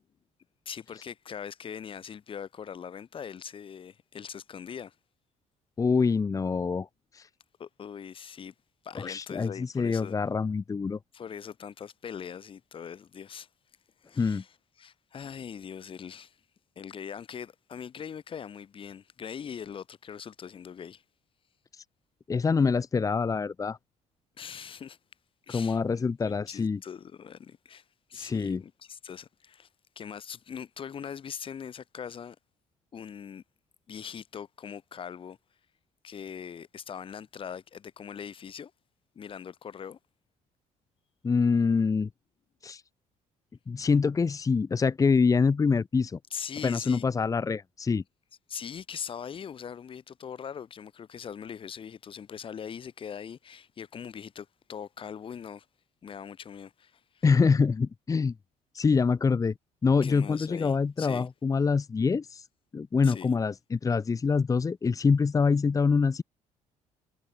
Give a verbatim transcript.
Sí, porque cada vez que venía Silvio a cobrar la renta, él se, él se escondía. Uy, no. U- Uy, sí, paila, Ush, entonces ahí ahí sí se por dio eso, garra muy duro. por eso tantas peleas y todo eso, Dios. Hmm. Ay, Dios, el, el gay, aunque a mí Gray me caía muy bien. Gray y el otro que resultó siendo gay. Esa no me la esperaba, la verdad. ¿Cómo va a resultar Muy así? chistoso, man. Sí, Sí. muy chistoso. ¿Qué más? ¿Tú, nu- tú alguna vez viste en esa casa un viejito como calvo que estaba en la entrada de como el edificio mirando el correo? Mm, siento que sí. O sea, que vivía en el primer piso. Sí, Apenas uno sí, pasaba la reja. Sí. sí, que estaba ahí, o sea, era un viejito todo raro, que yo me creo que Sas me lo dijo, ese viejito siempre sale ahí, se queda ahí, y era como un viejito todo calvo y no, me daba mucho miedo. Sí, ya me acordé. No, ¿Qué yo cuando más llegaba hay? del Sí, trabajo como a las diez, bueno, como sí. a las, entre las diez y las doce, él siempre estaba ahí sentado en una silla.